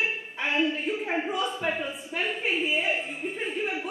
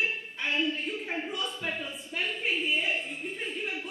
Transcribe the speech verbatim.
and you can rose petals smell के लिए it will give a good